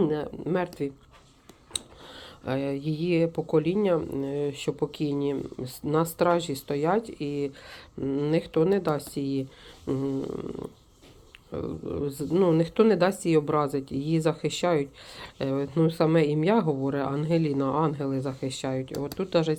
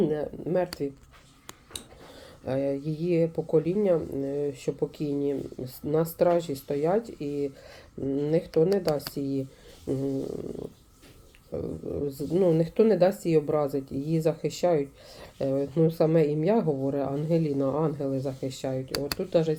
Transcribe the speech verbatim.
мертві. Її покоління, що покійні, на стражі стоять, і ніхто не дасть її, ну, ніхто не дасть її образити, її захищають. Ну, саме ім'я говорить Ангеліна, ангели захищають. От тут навіть